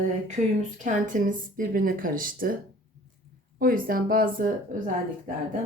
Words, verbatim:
Köyümüz, kentimiz birbirine karıştı. O yüzden bazı özelliklerden